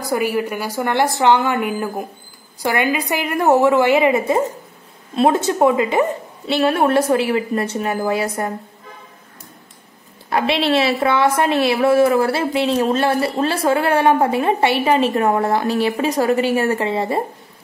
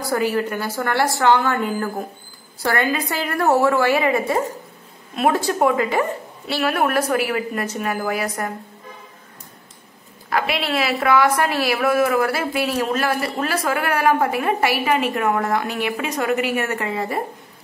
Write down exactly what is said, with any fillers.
சொருகி விட்டுருங்க. ஸோ நல்லா ஸ்ட்ராங்காக நின்றுக்கும். ஸோ ரெண்டு சைட்லேருந்து ஒவ்வொரு ஒயர் எடுத்து முடிச்சு போட்டுட்டு நீங்கள் வந்து உள்ளே சொருகி விட்டுன்னு வச்சுங்க அந்த ஒயர்ஸை. அப்படியே நீங்கள் கிராஸாக நீங்கள் எவ்வளோ தூரம் வருது இப்படி நீங்கள் உள்ளே வந்து உள்ளே சொருகிறதெல்லாம் பார்த்தீங்கன்னா டைட்டாக நிற்கணும், அவ்வளோதான். நீங்கள் எப்படி சொருகிறீங்கிறது கிடையாது.